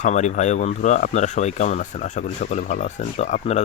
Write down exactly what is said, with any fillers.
খামারি ভাই ও বন্ধুরা, আপনারা সবাই কেমন আছেন? আশা করি সকলে ভালো আছেন। তো আপনারা